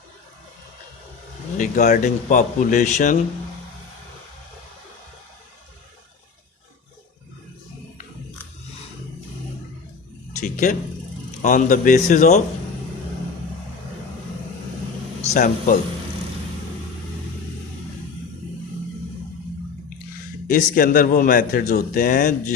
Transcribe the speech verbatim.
regarding population, ठीक है, on the basis of sample. इसके अंदर वो मेथड्स होते हैं जिस